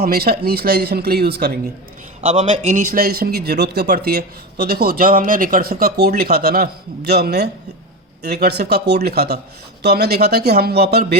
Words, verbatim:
हमेशा इनिशियलाइजेशन के लिए यूज़ करेंगे। अब हमें इनिशियलाइजेशन की ज़रूरत क्यों पड़ती है? तो देखो, जब हमने रिकर्सिव का कोड लिखा था ना, जब हमने रिकर्सिव का कोड लिखा था तो हमने देखा था कि हम वहाँ पर